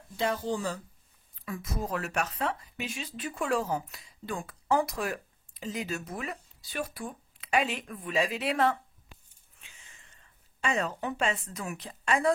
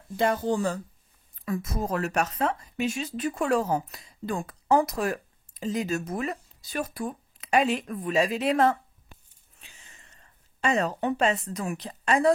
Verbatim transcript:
d'arôme pour le parfum, mais juste du colorant. Donc, entre les deux boules, surtout, allez vous laver les mains. Alors, on passe donc à notre